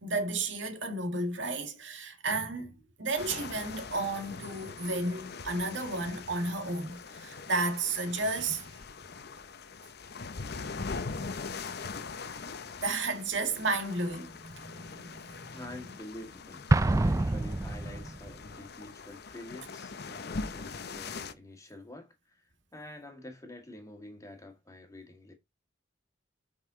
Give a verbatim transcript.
that they shared a Nobel Prize, and then she went on to win another one on her own. That suggests that's just mind blowing. And believable. It really highlights her individual brilliance even before her initial work. And I'm definitely moving that up my reading list.